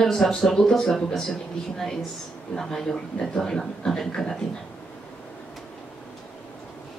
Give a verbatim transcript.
En los absolutos, la población indígena es la mayor de toda la América Latina.